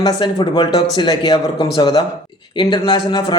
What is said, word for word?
M S N football ടോക്സിലേക്ക് അവർക്കും സ്വാഗതം. International